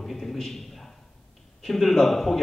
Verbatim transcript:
보게 된 것입니다. 힘들다고 포기